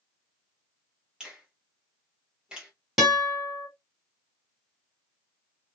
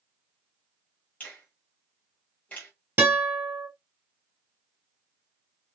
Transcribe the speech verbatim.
(no speech)